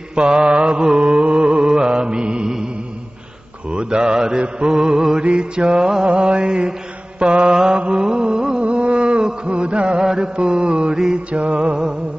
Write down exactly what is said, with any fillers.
পাবো আমি খোদার পরিচয়, পাবো খোদার পরিচয়।